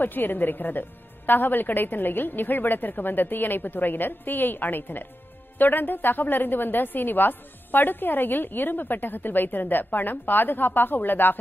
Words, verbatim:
பற்றி எரிந்திருக்கிறது. தகவல் கிடைத்த நிலையில் நிகழ்விடத்திற்கு வந்த தீயணைப்புத் துறையினர் தீயை அணைத்தனர். தொடர்ந்து தகவல் அறிந்து வந்த சீனிவாஸ் படுக்கை அறையில் இரும்பு பெட்டகத்தில் வைத்திருந்த பணம் பாதுகாப்பாக உள்ளதாக